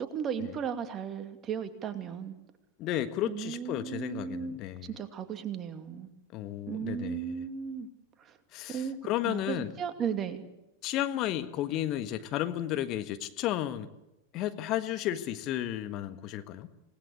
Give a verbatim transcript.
쪼끔 더 네. 인프라가 잘 되어 있다면 네. 그렇지 싶어요 제 생각에는. 음 네. 진짜 가고 싶네요. 어 네네. 음. 오 그렇구나. 그래서 그러면은 치아 네네. 치앙마이 거기는 이제 다른 분들에게 이제 추천해 해 주실 수 있을 만한 곳일까요?